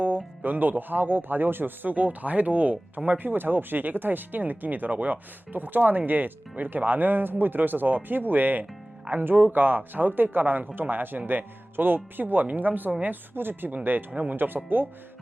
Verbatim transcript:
면도도 하고 바디워시도 쓰고 다 해도 정말 피부에 자극 없이 깨끗하게 씻기는 느낌이더라고요. 또 걱정하는 게 이렇게 많은 성분이 들어있어서 피부에 안 좋을까, 자극될까 라는 걱정 많이 하시는데, 저도 피부와 민감성의 수부지 피부인데 전혀 문제 없었고